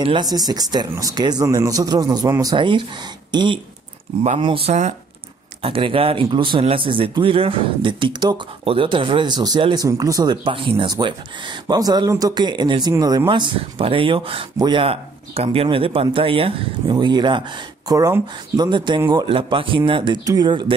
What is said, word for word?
enlaces externos, que es donde nosotros nos vamos a ir y vamos a agregar incluso enlaces de Twitter, de TikTok o de otras redes sociales o incluso de páginas web. Vamos a darle un toque en el signo de más. Para ello voy a cambiarme de pantalla, me voy a ir a Chrome, donde tengo la página de Twitter de